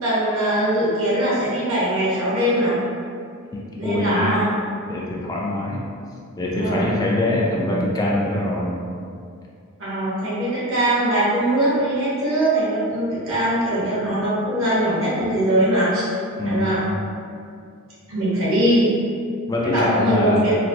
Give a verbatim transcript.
Tân ờ, dự kiến là sẽ đi bảy ngày sáu đêm mà, Ừ, nên ui vậy là vậy thì thoải mái, vậy thì phải ừ, phải ghé thành Vatican nữa rồi. à, thành Vatican đài phun nước đi hết chứ. Thành Vatican kiểu như nó là quốc gia nhỏ nhất trên thế giới mà, Ừ. nên là mình phải đi. Bảo có Vatican nhiều là điều kiện.